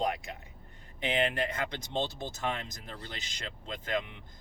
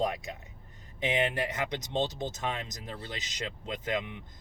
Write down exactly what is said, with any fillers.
black guy. And that happens multiple times in their relationship with them